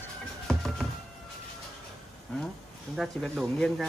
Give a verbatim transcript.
Đó, chúng ta chỉ việc đổ nghiêng ra.